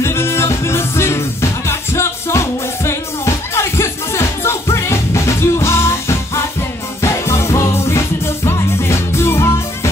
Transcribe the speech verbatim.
living up in the city. I got trucks always sailing on. Gotta kiss myself, I'm so pretty. Too hot, hot damn. Hey, my police in the fireman. Too hot.